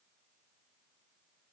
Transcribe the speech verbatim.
(no speech)